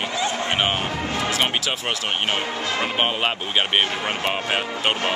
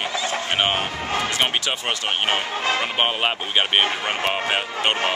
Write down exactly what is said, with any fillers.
And um, it's going to be tough for us to, you know, run the ball a lot, but we got to be able to run the ball, pass, throw the ball.